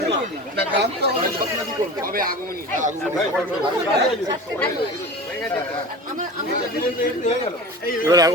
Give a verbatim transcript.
এবার